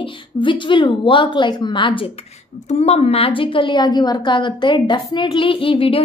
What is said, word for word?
Which will work like magic. ತುಂಬ magically ಆಗಿ work ಆಗುತ್ತೆ. ಡೆಫಿನೆಟ್ಲಿ ಈ ವಿಡಿಯೋ